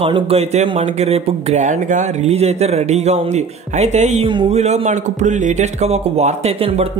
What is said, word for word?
అనుగ్గా అయితే మనకి రేపు గ్రాండ్ గా రిలీజ్ అయితే రెడీగా ఉంది. అయితే ఈ మూవీలో మనకు ఇప్పుడు లేటెస్ట్ గా ఒక వార్త అయితే వినబడుతుంది.